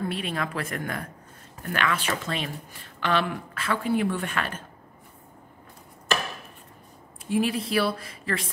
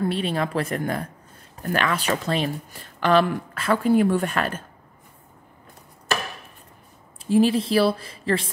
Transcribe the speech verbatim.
meeting up with in the in the astral plane. Um, how can you move ahead? You need to heal yourself.